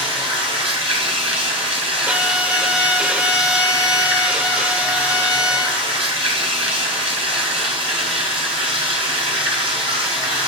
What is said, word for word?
(no speech)